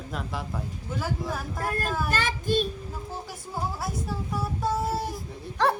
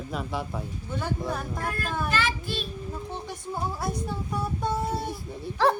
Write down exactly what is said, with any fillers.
na ang tatay. Bulag na ang tatay. Naku, kiss mo ang eyes ng tatay. Kiss,